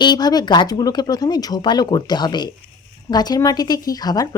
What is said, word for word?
এইভাবে গাছগুলোকে প্রথমে ঝোপালো করতে হবে। গাছের মাটিতে কি খাবার